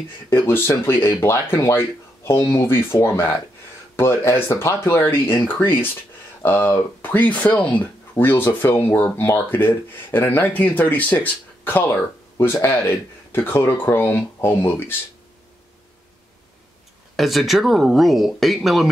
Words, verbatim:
it was simply a black and white home movie format. But as the popularity increased, uh, pre-filmed reels of film were marketed, and in nineteen thirty-six, color was added to Kodachrome home movies. As a general rule, eight millimeter